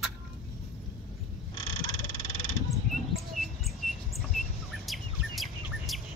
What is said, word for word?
(no speech)